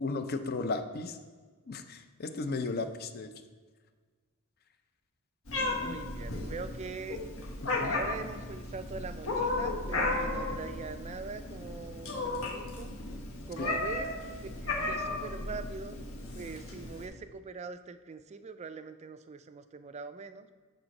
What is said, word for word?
uno que otro lápiz. Este es medio lápiz, de hecho. Muy bien, veo que ahora hemos revisado toda la moneda, pero no traía nada como... Como ves, fue súper rápido. Eh, si me hubiese cooperado desde el principio, probablemente nos hubiésemos demorado menos.